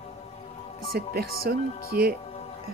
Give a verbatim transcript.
cette personne qui est